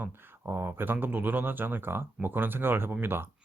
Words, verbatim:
어, 배당금도 늘어나지 않을까 뭐 그런 생각을 해봅니다.